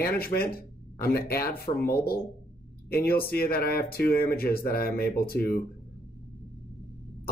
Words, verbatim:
management, I'm going to add from mobile, and you'll see that I have two images that I'm able to